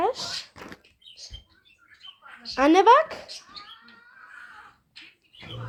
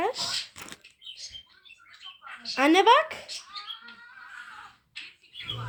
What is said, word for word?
Anne bak.